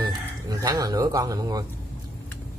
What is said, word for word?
một tháng là nửa con này mọi người.